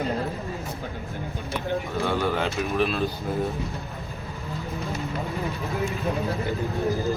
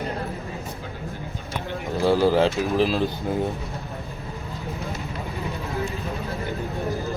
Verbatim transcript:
Rapid కూడా నడుస్తున్నాయి కదా.